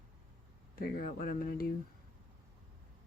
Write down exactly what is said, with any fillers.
figure out what I'm gonna do.